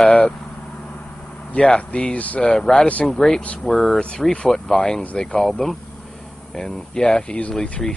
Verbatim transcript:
Uh, yeah, these uh, Radisson grapes were three foot vines, they called them. And yeah, easily three